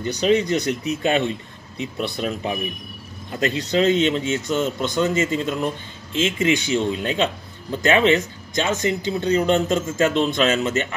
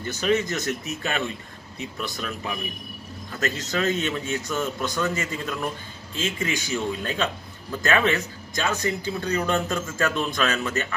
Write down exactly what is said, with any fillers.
म्हणजे सळी जी असेल ती काय होईल, ती प्रसरण पावेल. आता ही सळी आहे म्हणजे याचं प्रसरण जे येते मित्रांनो एक रेषीय होईल नाही का. मग त्यावेळेस चार सेंटीमीटर एवढं अंतर त्या दोन सळ्यांमध्ये